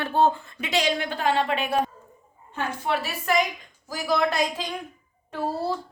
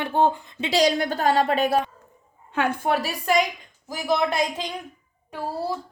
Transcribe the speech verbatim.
को डिटेल में बताना पड़ेगा। हाँ, for this side we got I think to